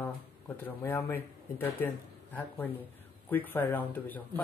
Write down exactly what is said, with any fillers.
Kotro mayamai entertain hak hoini quick fire round to biso.